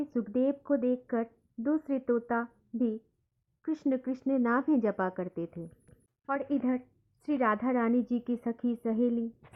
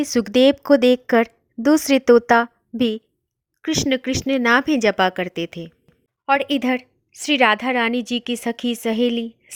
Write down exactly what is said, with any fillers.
सुखदेव को देखकर दूसरे तोता भी कृष्ण कृष्ण नाम ही जपा करते थे। और इधर श्री राधा रानी जी की सखी सहेली